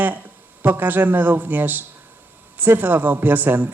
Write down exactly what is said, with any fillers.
Pokażemy również cyfrową piosenkę.